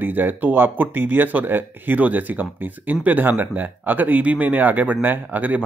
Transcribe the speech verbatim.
ली जाए तो आपको टीवीएस और हीरो जैसी कंपनीज, इन पे ध्यान रखना है। अगर ईवी में इन्हें आगे बढ़ना है, अगर ये